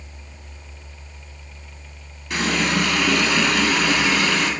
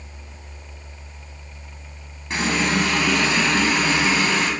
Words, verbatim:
(no speech)